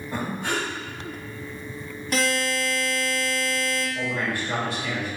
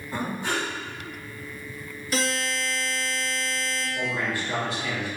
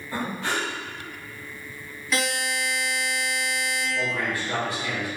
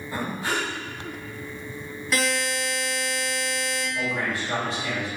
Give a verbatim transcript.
Old Grange dropped his hands.